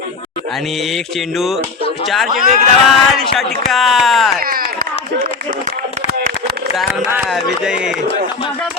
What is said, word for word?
आणि एक चेंडू, चार चेंडू, एक धावा आणि षटकार. सामना विजयी.